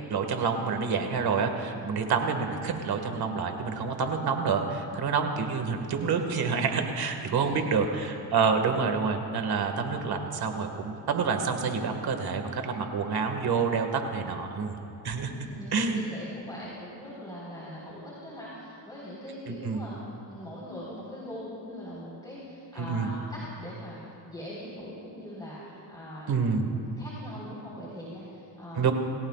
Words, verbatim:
lỗ chân lông mình nó giãn ra rồi á, mình đi tắm để mình khích lỗ chân lông lại, chứ mình không có tắm nước nóng nữa. Cái nước nóng, kiểu như, mình trúng nước như vậy á, thì cũng hông biết được. Ờ, đúng rồi, đúng rồi, nên là tắm nước lạnh xong rồi cũng tắm nước lạnh xong sẽ giữ ấm cơ thể bằng cách là mặc quần áo vô, đeo tất này nọ, ừm. Ừm, như vậy của bạn cũng rất là là hữu ích đó ha, với những cái, Ừm, kiểu, ừm. ờ, mỗi người có một cái gu cũng như là một cái, Ừm, ờ, ừm. cách để mà dễ đi ngủ cũng như là, à, Ừm. khác nhau, đúng hông? Vậy thì nha, ờ Đúng.